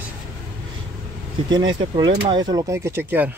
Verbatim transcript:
Si tiene este problema, eso es lo que hay que chequear.